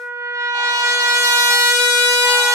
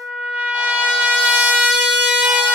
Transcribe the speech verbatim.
(no speech)